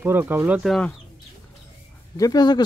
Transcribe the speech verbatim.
Puro cablote, ¿no? Yo pienso que